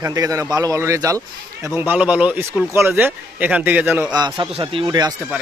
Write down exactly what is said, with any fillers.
এখান থেকে যেন ভালো ভালো রেজাল্ট এবং ভালো ভালো স্কুল কলেজে এখান থেকে যেন ছাত্রছাত্রী উঠে আসতে পারে।